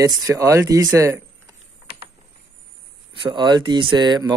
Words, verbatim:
Jetzt für all diese, für all diese